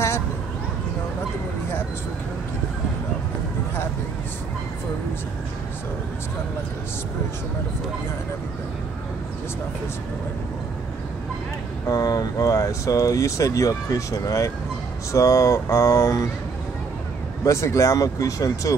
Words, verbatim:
happen. You know, nothing really happens for coincidence. You know, everything happens for a reason. So it's kind of like a spiritual metaphor behind everything. Just not physical anymore. Um, alright, so you said you're a Christian, right? So, um, basically I'm a Christian too.